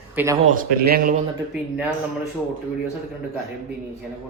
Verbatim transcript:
പിന്നെ ഹോസ്പിറ്റലിൽ ഞങ്ങൾ വന്നിട്ട് പിന്നെ നമ്മൾ ഷോർട്ട് വീഡിയോസ് എടുക്കുന്നുണ്ട്. കാര്യം ബിനീഷനെ